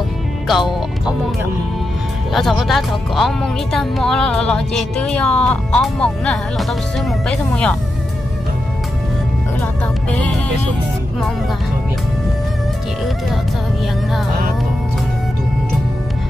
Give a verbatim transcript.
cậu ông mong lo thằng ta thằng ông mong ít ta mò lo lo gì tư do ông mong nè lo taoซื้อmong bé xong rồi ừ lo tao bé mong cả chị ư tư tao viện nào